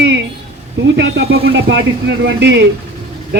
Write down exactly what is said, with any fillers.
తూచా తప్పకుండా పాటిస్తున్నటువంటి